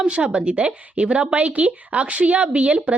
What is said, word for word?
ಅಂಶ ಬಂದಿದೆ. ಇವರ ಪೈಕಿ ಅಕ್ಷಯ ಬಿಎಲ್